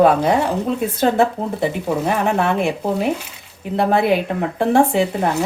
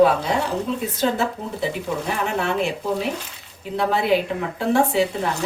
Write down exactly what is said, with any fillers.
வாங்க. உங்களுக்கு இஷ்டம் இருந்தால் பூண்டு தட்டி போடுங்க. ஆனால் நாங்கள் எப்போவுமே இந்த மாதிரி ஐட்டம் மட்டும்தான் சேர்த்து நாங்கள்